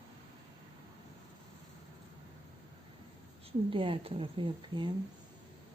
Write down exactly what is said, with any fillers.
Şimdi diğer tarafı yapayım.